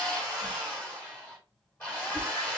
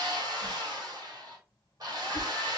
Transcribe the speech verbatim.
(no speech)